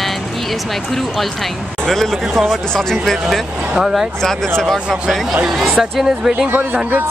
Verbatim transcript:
and he is my guru all time. Really looking forward to Sachin play today. All right. Sad that Sehwag not playing. Sachin is waiting for his hundredth